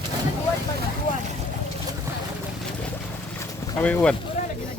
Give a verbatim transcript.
เอาไปอ้วน